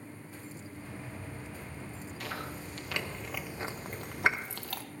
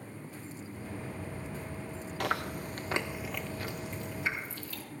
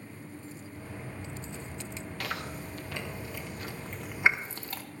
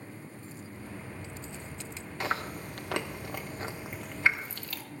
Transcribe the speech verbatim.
(no speech)